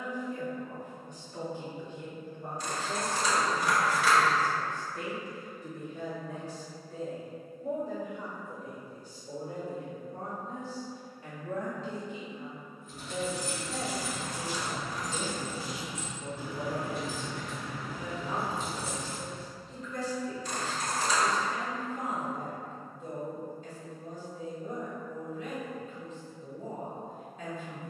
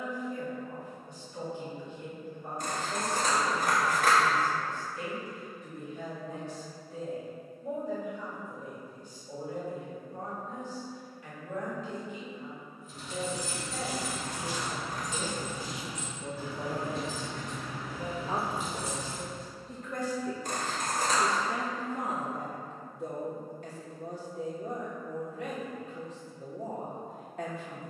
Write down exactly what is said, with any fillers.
of stalking him about the state to be held next day. More than half the ladies already had partners and were taking up the first step for the holidays. But after requested them to stand farther back, though, as it was, they were already close to the wall, and from